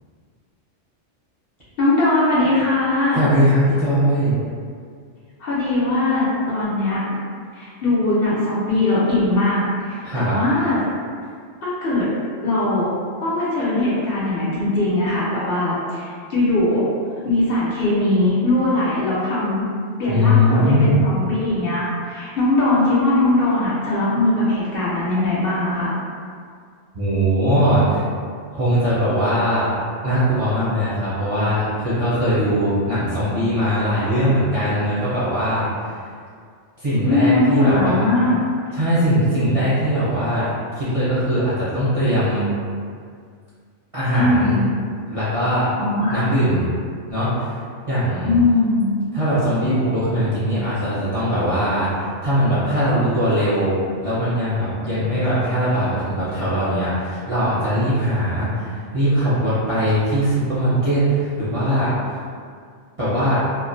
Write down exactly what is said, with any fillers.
น้องดอนสวัสดีค่ะสวัสดีครับพี่จอยพอดีว่าตอนเนี้ยดูหนังซอมบี้แล้วอินมากแต่ว่าครับถ้าเกิดเราต้องเผชิญเหตุการณ์อย่างนั้นจริงๆอะค่ะแบบว่าอยู่ๆมีสารเคมีรั่วไหลแล้วทำเปลี่ยนอืร่างคนให้เป็นซอมมบี้อย่างเงี้ยน้องดอนคิดว่าน้องดอนอะจะรับมือกับเหตุการณ์นั้นยังไงบ้างอะคะโหคงจะแบบว่าน่ากลัวมากเลยครับเพราะว่าคือก็เคยดูหนังซอมบี้มาหลายเรื่องเหมือนกันแล้วก็แบบว่าสิ่งแรกอุ๊ยมันโหดร้ายที่แบบว่ามากใช่สิ่งสิ่งแรกที่แบบว่าคิดเลยก็คืออาจจะต้องเตรียมอาหาอืรมแล้วก็อ๋ออาหารน้ำดื่มเนาะอย่างอืมถ้าแบบซอมบี้บุกรุกขึ้นมาจริงๆนี่อาจจะจะต้องแบบว่าถ้ามันแบบถ้าเรารู้ตัวเร็วแล้วมันยังแบบยังไม่แบบแพร่ระบาดมาถึงแบบแถวเราเนี่ย เราอาจจะรีบหารีบขับรถไปที่ซูเปอร์มาร์เก็ตหรือว่าแบบว่า